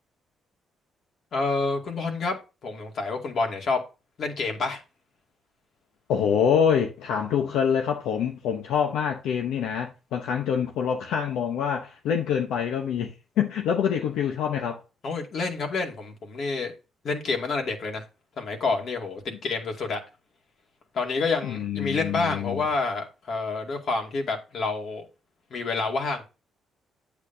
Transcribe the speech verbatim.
เอ่อคุณบอลครับผมสงสัยว่าคุณบอลเนี่ยชอบเล่นเกมปะโอ้โหยถามถูกคนเลยครับผมผมชอบมากเกมนี่นะบางครั้งจนคนรอบข้างมองว่าเล่นเกินไปก็มีแล้วปกติคุณฟิลชอบไหมครับโอ้ยเล่นครับเล่นผมผมนี่เล่นเกมมาตั้งแต่เด็กเลยนะสมัยก่อนนี่โหติดเกมสุดๆอะตอนนี้ก็ยังอืยังมีเล่นบ้างเพราะว่ามเอ่อด้วยความที่แบบเรามีเวลาว่าง